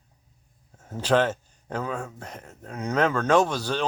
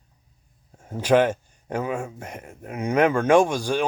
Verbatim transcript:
And try and remember, Nova's the